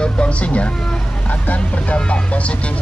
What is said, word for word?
Polusinya akan berdampak positif